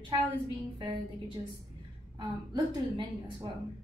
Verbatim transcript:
The child is being fed, they could just um, look through the menu as well.